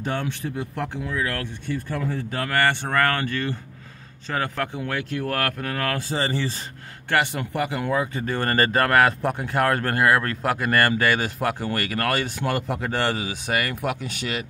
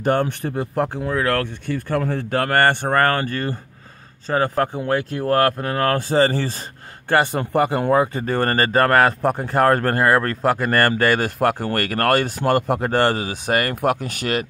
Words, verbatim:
Dumb, stupid fucking weirdo just keeps coming his dumb ass around you, try to fucking wake you up, and then all of a sudden he's got some fucking work to do, and then the dumbass fucking coward's been here every fucking damn day this fucking week, and all this motherfucker does is the same fucking shit